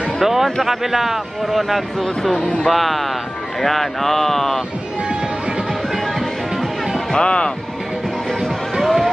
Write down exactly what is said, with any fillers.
Doon sa kabila, puro nagsusumba. Ayan, oh. Oh.